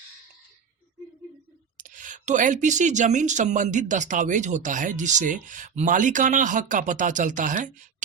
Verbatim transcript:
तो एलपीसी जमीन संबंधित दस्तावेज होता है जिससे मालिकाना हक का पता चलता है